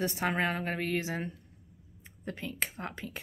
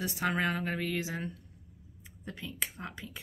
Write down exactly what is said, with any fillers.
this time around I'm going to be using the pink, the hot pink.